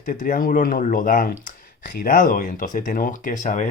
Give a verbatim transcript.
este triángulo nos lo dan girado y entonces tenemos que saber